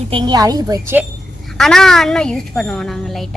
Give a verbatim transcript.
தேங்கி அழுகி போச்சு. ஆனால் இன்னும் யூஸ் பண்ணுவோம் நாங்கள் லைட்டாக.